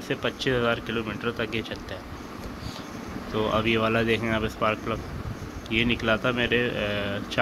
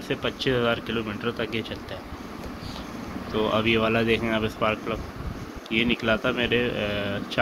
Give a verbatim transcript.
से पच्चीस हज़ार किलोमीटर तक ये चलता है। तो अब ये वाला देखें आप स्पार्क प्लग, ये निकला था मेरे